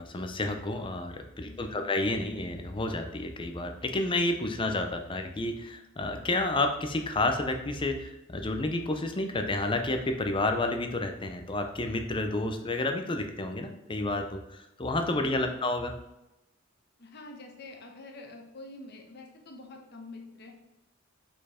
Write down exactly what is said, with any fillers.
समस्या को और बिल्कुल घबराइए नहीं, ये हो जाती है कई बार। लेकिन मैं ये पूछना चाहता था कि अ, क्या आप किसी ख़ास व्यक्ति से अ, जुड़ने की कोशिश नहीं करते हैं? हालाँकि आपके परिवार वाले भी तो रहते हैं, तो आपके मित्र, दोस्त वग़ैरह भी तो दिखते होंगे ना कई बार तो? तो वहाँ तो बढ़िया लगता होगा। हाँ, जैसे अगर अ, कोई मे वैसे तो बहुत कम मित्र हैं।